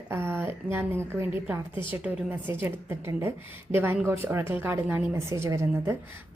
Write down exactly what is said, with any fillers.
ഞാൻ നിങ്ങൾക്ക് വേണ്ടി പ്രാർത്ഥിച്ചിട്ട് ഒരു മെസ്സേജ് എടുത്തിട്ടുണ്ട്. ഡിവൈൻ ഗോഡ്സ് ഒറാക്കിൾ കാർഡിൽ നിന്നാണ് ഈ മെസ്സേജ് വരുന്നത്.